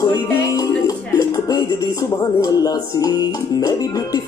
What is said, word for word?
कोई भी एक पेज दी सुभान अल्लाह सी मेरी ब्यूटी